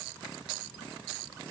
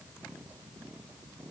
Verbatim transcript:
(no speech)